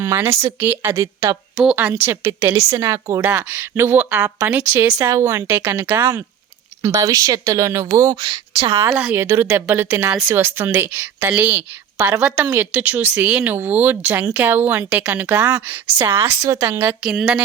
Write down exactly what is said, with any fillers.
మనసుకి అది తప్పు అని చెప్పి తెలిసినా కూడా నువ్వు ఆ పని చేశావు అంటే కనుక భవిష్యత్తులో నువ్వు చాలా ఎదురు దెబ్బలు తినాల్సి వస్తుంది తల్లి. పర్వతం ఎత్తు చూసి నువ్వు జంకావు అంటే కనుక శాశ్వతంగా కిందనే